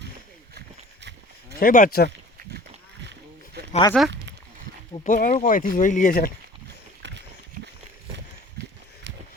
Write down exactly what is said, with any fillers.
કઈ બાત છે હા સર ઉપર વાળું કોઈથી જોઈ લઈએ સર